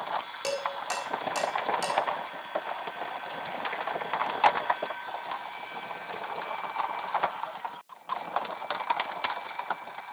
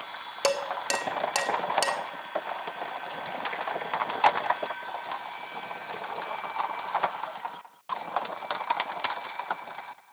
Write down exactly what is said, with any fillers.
(no speech)